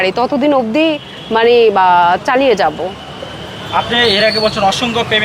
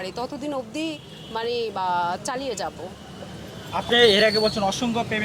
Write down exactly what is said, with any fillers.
ততদিন অবধি মানে চালিয়ে যাব। আপনি এর আগে বছর অসংখ্য